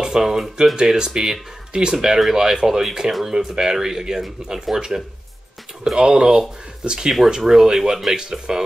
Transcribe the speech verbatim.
phone, good data speed, decent battery life, although you can't remove the battery, again, unfortunate. But all in all, this keyboard's really what makes it a phone.